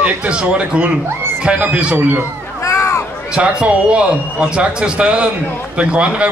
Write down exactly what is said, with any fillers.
Ægte sorte guld. Cannabisolie. Tak for ordet, og tak til staden. Den grønne